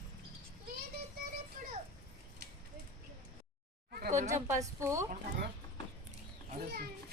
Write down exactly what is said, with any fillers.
కొంచెం పసుపు,